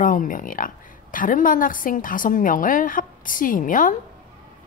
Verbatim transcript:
열아홉 명이랑 다른 반 학생 다섯 명을 합치면